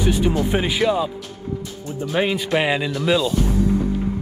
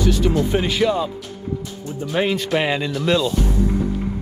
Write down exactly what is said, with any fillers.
System will finish up with the main span in the middle.